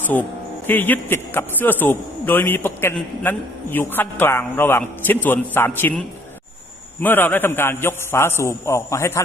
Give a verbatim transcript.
สูบที่ยึดติดกับเสื้อสูบโดยมีโปรแกรมนั้นอยู่ขั้นกลางระหว่างชิ้นส่วนสามชิ้นเมื่อเราได้ทำการยกฝาสูบออกมาให้ท่าน